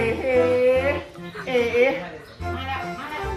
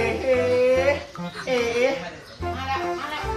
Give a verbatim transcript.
เอเอเอ